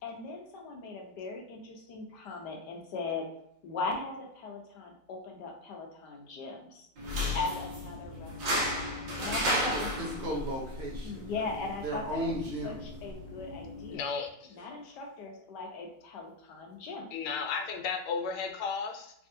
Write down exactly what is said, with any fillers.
And then someone made a very interesting comment and said, why hasn't Peloton opened up Peloton gyms as another reference? Physical location. Yeah, and I Their thought that was gym. Such a good idea. No. Not instructors, like a Peloton gym. No, I think that overhead cost